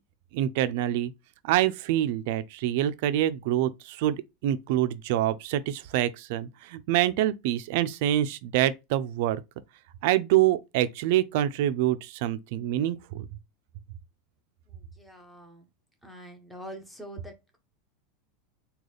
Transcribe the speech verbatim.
Internally, I feel that real career growth should include job satisfaction, mental peace, and sense that the work I do actually contributes something meaningful. Yeah, and also that